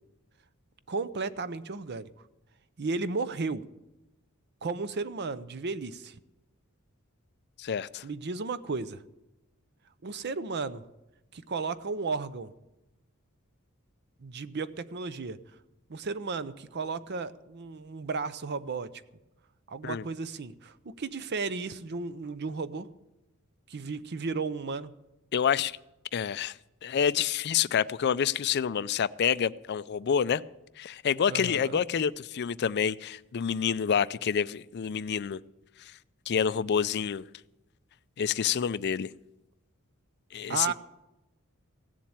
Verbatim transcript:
Completamente orgânico. E ele morreu como um ser humano, de velhice. Certo. Me diz uma coisa. Um ser humano que coloca um órgão de biotecnologia, um ser humano que coloca um, um braço robótico, alguma hum. coisa assim, o que difere isso de um, de um robô que, vi, que virou um humano? Eu acho que é, é difícil, cara, porque uma vez que o ser humano se apega a um robô, né? É igual aquele, uhum. é igual aquele outro filme também do menino lá que queria, do menino que era um robozinho. Eu esqueci o nome dele. Esse... Ah,